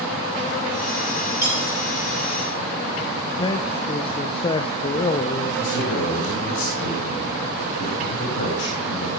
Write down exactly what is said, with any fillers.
This is a very risky approach.